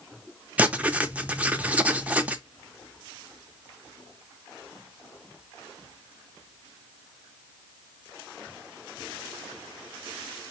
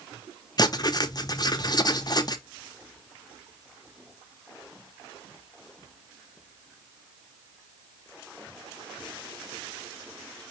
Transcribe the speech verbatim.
(no speech)